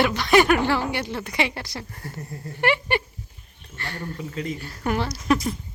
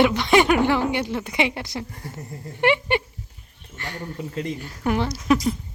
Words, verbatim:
तर बाहेरून लावून घेतलं तर काय करशील? बाहेरून पण कडी मग